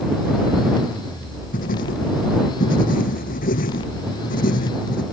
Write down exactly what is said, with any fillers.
(no speech)